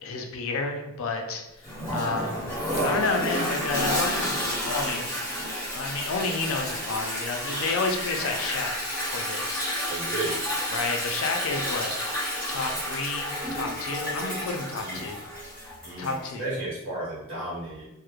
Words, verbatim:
his beard, but um, I don't know, man. Like, uh, Marcus point. I mean, only he knows the font. You know, they always criticize Shaq for this, okay. Right? But Shaq is what top three, top two. I'm gonna put him top two. Mm-hmm. Top two. Especially as far as a dominant